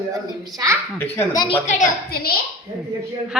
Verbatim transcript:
ನಿಮಿಷ ನಾನು ಈ ಕಡೆ ಹೋಗ್ತೀನಿ.